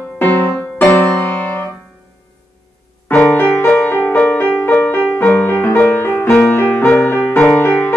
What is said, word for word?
(no speech)